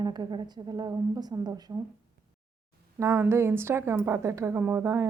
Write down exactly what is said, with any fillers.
எனக்கு கிடச்சதில் ரொம்ப சந்தோஷம். நான் வந்து இன்ஸ்டாகிராம் பார்த்துட்ருக்கும் போது தான்